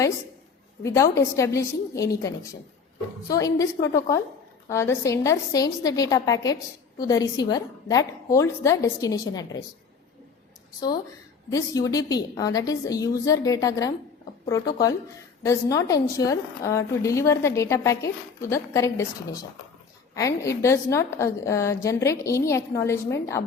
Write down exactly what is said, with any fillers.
without establishing any connection. So in this protocol, uh, the sender sends the data packets to the receiver that holds the destination address. So this U D P, uh, that is user datagram protocol, does not ensure uh, to deliver the data packet to the correct destination, and it does not uh, uh, generate any acknowledgement about